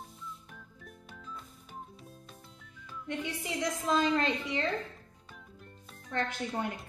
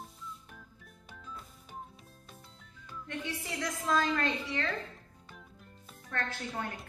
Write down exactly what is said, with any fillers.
If you see this line right here, we're actually going to